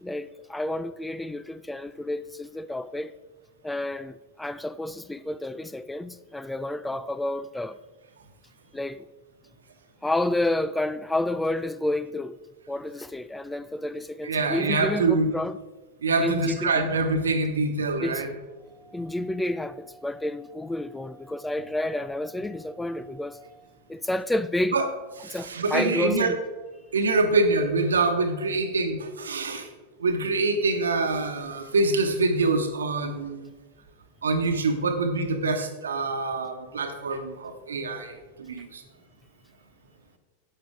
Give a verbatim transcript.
Like, I want to create a YouTube channel today. This is the topic, and I'm supposed to speak for thirty seconds, and we're going to talk about uh, like how the con- how the world is going through, what is the state, and then for thirty seconds, Yeah, if you you give have a good to prompt you have in to G P T, describe everything in detail, it's right? in G P T it happens, but in Google it won't, because I tried and I was very disappointed because it's such a big, But it's a but in, high in your grossing. in your opinion, with uh, with creating with creating uh, faceless videos on on YouTube, what would be the best uh, platform of A I to be used?